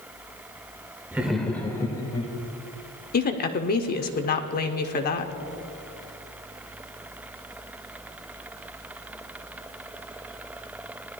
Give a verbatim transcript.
Even Epimetheus would not blame me for that.